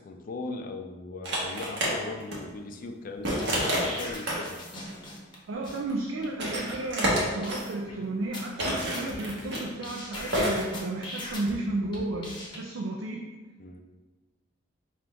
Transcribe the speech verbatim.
كنترول او بي ال سي والكلام ده. خلاص المشكله الالكترونيه حتى الكود بتاعك ساعتها لو محتاج كومبيوشن جوه تحسه بطيء.